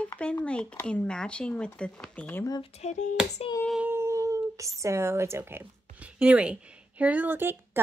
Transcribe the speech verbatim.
I've been like in matching with the theme of today's ink, so it's okay. Anyway, here's a look at